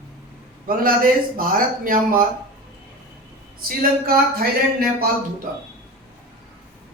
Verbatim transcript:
Bangladesh, Bharat, Myanmar, Sri Lanka, Thailand, Nepal, Bhutan.